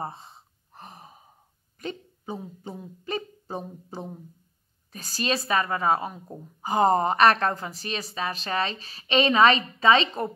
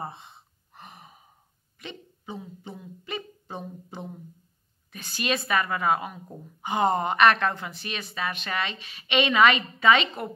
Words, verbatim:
Plip, plong, plong, plip, plong, plong. De seester wat daar aankom. Ha, ek hou van seester, sê hy. En hy duik op